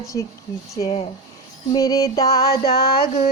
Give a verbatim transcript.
चिक्कीचे मेरे दादा